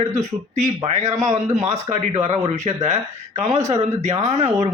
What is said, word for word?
எடுத்து சுற்றி பயங்கரமாக வந்து மாஸ்க் காட்டிட்டு வர ஒரு விஷயத்த கமல் சார் வந்து தியான ஒரு